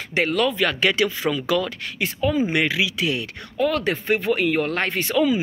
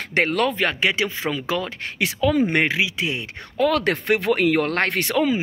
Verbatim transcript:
The love you are getting from God is unmerited. All the favor in your life is unmerited.